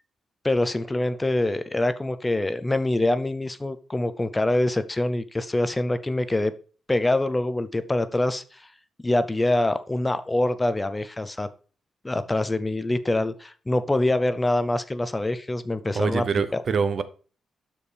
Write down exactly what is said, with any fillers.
pero simplemente era como que me miré a mí mismo como con cara de decepción y qué estoy haciendo aquí, me quedé pegado, luego volteé para atrás y había una horda de abejas a- atrás de mí, literal, no podía ver nada más que las abejas, me empezaron Oye, a pero, picar. pero